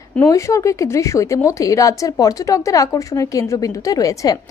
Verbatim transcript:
নৈসর্গিক দৃশ্য ইতিমধ্যেই রাজ্যের পর্যটকদের আকর্ষণের কেন্দ্রবিন্দুতে রয়েছে।